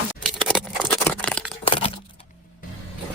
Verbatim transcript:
(no speech)